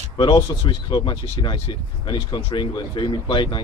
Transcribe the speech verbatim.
but also to his club Manchester United and his country England, for whom he played